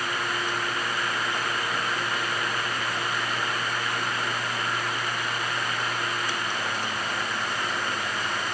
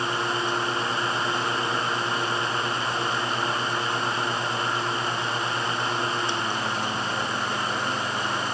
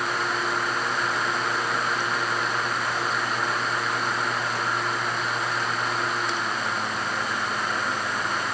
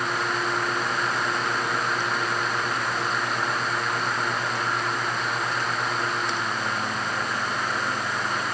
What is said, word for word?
(no speech)